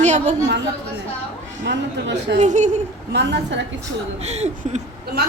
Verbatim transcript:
মান্নাত মান্নাত বাসা মান্নাত ছাড়া কিছু